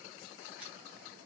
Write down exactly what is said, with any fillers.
(no speech)